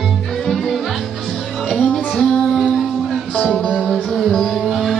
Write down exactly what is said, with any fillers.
Anytime she goes away.